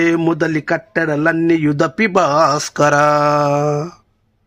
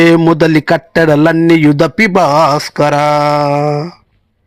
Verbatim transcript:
Modali కట్టడలన్నీ యుధపి Bhaskara.